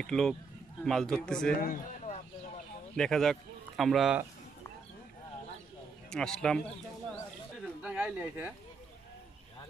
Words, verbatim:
লোক মাছ ধরতেছে, দেখা যাক। আমরা আসলাম